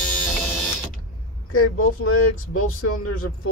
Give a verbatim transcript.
Okay, both legs, both cylinders are full.